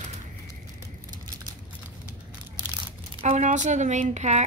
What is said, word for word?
Oh, and also the main pack